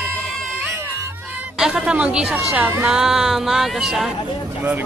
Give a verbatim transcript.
איך אתה מרגיש עכשיו? מה ההרגשה?